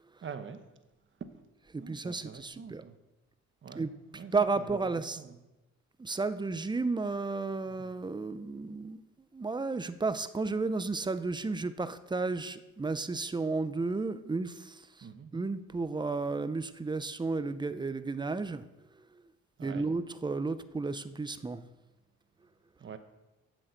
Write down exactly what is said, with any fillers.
Ah ouais. Et puis ça, c'était super. Ouais. Et puis ouais, par rapport à la salle de gym, euh, moi, je pars, quand je vais dans une salle de gym, je partage ma session en deux. Une, mm-hmm. une pour euh, la musculation et le, et le gainage, et ouais. l'autre, l'autre pour l'assouplissement. Ouais.